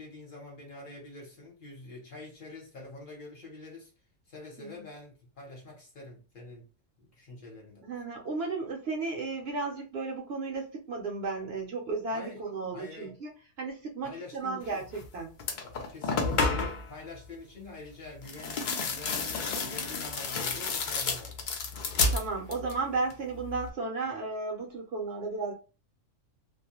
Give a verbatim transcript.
Dediğin zaman beni arayabilirsin. Yüz, çay içeriz, telefonda görüşebiliriz. Seve seve ben paylaşmak isterim senin düşüncelerini. Hı hı. Umarım seni e, birazcık böyle bu konuyla sıkmadım ben. E, Çok özel bir Hayır, konu oldu hayır. çünkü. Hani sıkmak Paylaştığın istemem için gerçekten. kesinlikle paylaştığın için ayrıca güven, güven, güvendiğin anlamda Tamam. O zaman ben seni bundan sonra e, bu tür konularda biraz